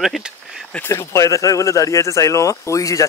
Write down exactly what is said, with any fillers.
right এটা ভয় দেখাবে বলে দাঁড়িয়ে আছে সাইলো ওই যে